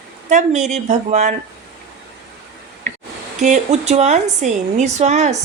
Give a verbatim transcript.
तब मेरे भगवान के उच्चारण से निश्वास